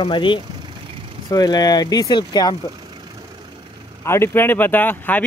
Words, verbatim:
மாதிரி ஸோ இதில் diesel camp அப்படி பின்னாடி பார்த்தா ஹாப்பி